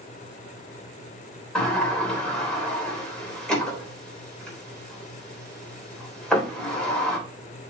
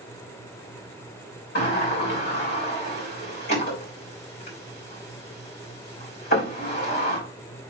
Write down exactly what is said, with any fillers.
(no speech)